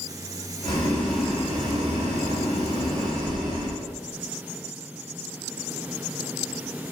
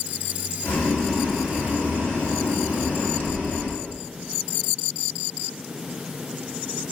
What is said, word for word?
(no speech)